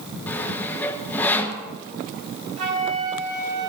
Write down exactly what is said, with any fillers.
(no speech)